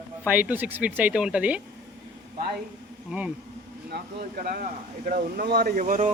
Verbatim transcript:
Five to six feets అయితే ఉంటుంది. Bye నాకు ఇక్కడ ఇక్కడ ఉన్నవారు ఎవరో